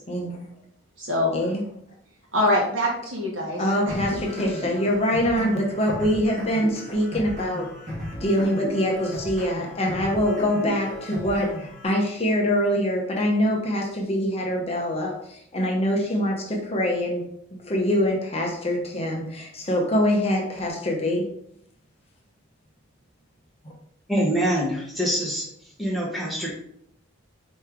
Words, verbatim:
Ink. So, Ink. All right, back to you guys. Oh, Pastor Tisha, you're right on with what we have been speaking about dealing with the ecclesia, and I will go back to what I shared earlier, but I know Pastor V had her bell up, and I know she wants to pray in, for you and Pastor Tim. So go ahead, Pastor V. Amen. This is, you know, Pastor